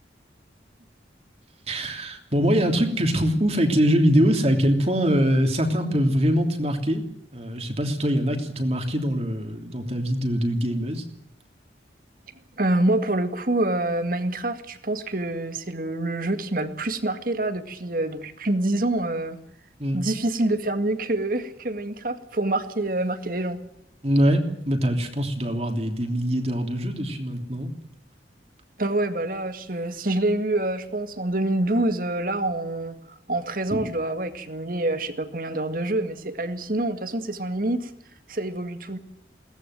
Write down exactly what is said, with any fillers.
Bon, moi, il y a un truc que je trouve ouf avec les jeux vidéo, c'est à quel point euh, certains peuvent vraiment te marquer. Euh, je sais pas si toi, il y en a qui t'ont marqué dans le, dans ta vie de, de gameuse. Euh, moi, pour le coup, euh, Minecraft, je pense que c'est le, le jeu qui m'a le plus marqué là depuis, euh, depuis plus de dix ans. euh, Hmm. difficile de faire mieux que, que Minecraft pour marquer, euh, marquer les gens. Ouais, mais t'as- je pense que tu dois avoir des, des milliers d'heures de jeu dessus maintenant. Ah ouais, bah là, je- si je l'ai eu, euh, je pense, en deux mille douze, euh, là, en, en treize ans, je dois ouais, cumuler euh, je sais pas combien d'heures de jeu, mais c'est hallucinant. De toute façon, c'est sans limite, ça évolue tout.